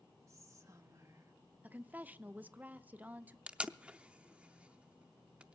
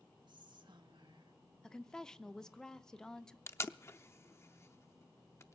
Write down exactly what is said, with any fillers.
Summer. A confessional was grafted onto...